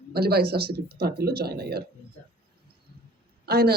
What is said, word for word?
మళ్ళీ వైఎస్ఆర్సీపీ పార్టీలో జాయిన్ అయ్యారు. ఆయన